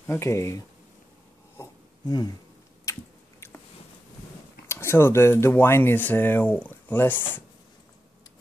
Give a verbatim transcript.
Okay. Mm. So the the wine is uh, less